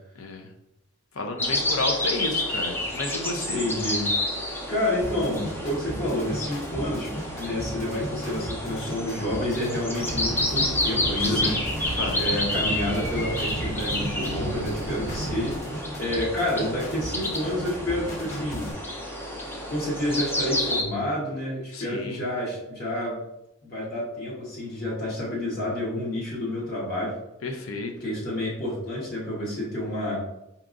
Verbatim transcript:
É, falando bem por alto é isso, cara. Mas e você? Entendi. Cara, então, como você falou, nesses cinco anos, né, se levar em consideração que nós somos jovens, é realmente muito pouco tempo ainda, né? Ah, é, a caminhada pela frente ainda é muito longa, né? Espero que seja. É, cara, daqui a cinco anos eu espero que, assim, com certeza já estarei formado, né? Espero que Sim. já, já vai dar tempo, assim, de já estar estabilizado em algum nicho do meu trabalho, Perfeito. porque isso também é importante, né? Para você ter uma